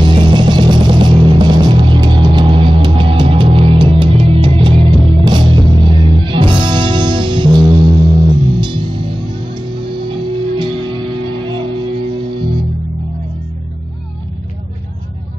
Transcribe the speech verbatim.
(no speech)